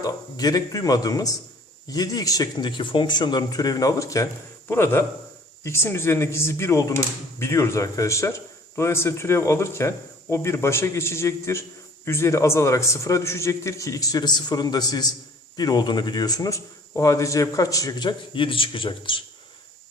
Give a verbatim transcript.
gerek duymadığımız yedi x şeklindeki fonksiyonların türevini alırken burada x'in üzerine gizli bir olduğunu biliyoruz arkadaşlar. Dolayısıyla türev alırken o bir başa geçecektir. Üzeri azalarak sıfıra düşecektir ki x üzeri sıfırın da siz bir olduğunu biliyorsunuz. O halde cevap kaç çıkacak? yedi çıkacaktır.